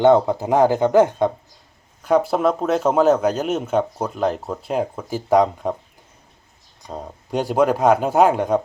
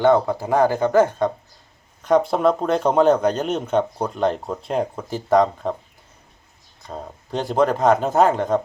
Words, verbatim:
ลาวพัฒนาด้วยครับเด้อครับครับสำหรับผู้ใดเข้ามาแล้วก็อย่าลืมครับกดไลค์กดแชร์กดติดตามครับครับเพื่อสิบ่ได้พลาดแนวทางเลยครับ